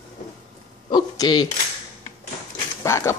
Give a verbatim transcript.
Okay, back up.